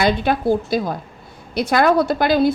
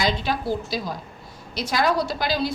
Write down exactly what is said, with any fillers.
স্যালারিটা করতে হয়। এছাড়াও হতে পারে উনি